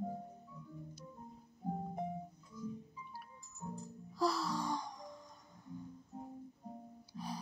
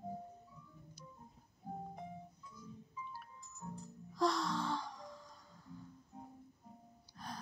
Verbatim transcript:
(no speech)